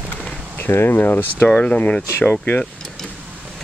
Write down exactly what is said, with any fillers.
Okay, now to start it, I'm going to choke it.